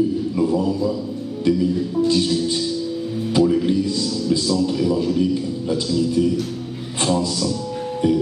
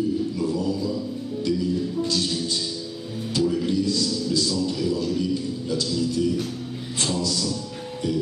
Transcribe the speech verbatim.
novembre deux mille dix-huit pour l'église du Centre évangélique La Trinité, France.